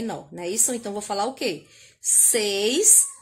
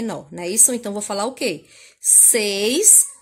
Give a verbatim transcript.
menor, não é isso? Então, vou falar o quê? seis